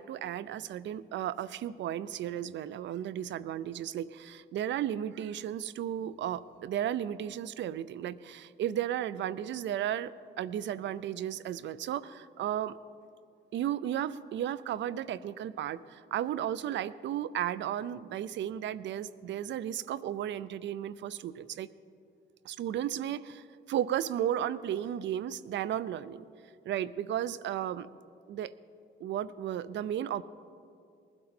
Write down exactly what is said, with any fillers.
To add a certain uh, a few points here as well on the disadvantages. Like there are limitations to uh, there are limitations to everything. Like if there are advantages, there are uh, disadvantages as well. So um, you you have you have covered the technical part. I would also like to add on by saying that there's there's a risk of over entertainment for students. Like students may focus more on playing games than on learning, right? Because um, the what were the main op-